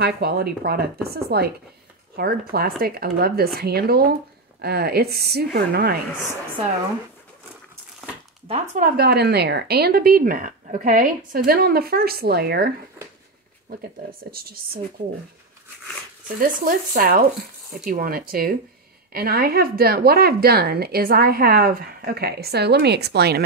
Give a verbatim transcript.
high quality product. This is like hard plastic. I love this handle. Uh, it's super nice. So that's what I've got in there. And a bead mat. Okay. So then on the first layer, look at this. It's just so cool. So this lifts out if you want it to. And I have done, what I've done is I have, okay, so let me explain a minute.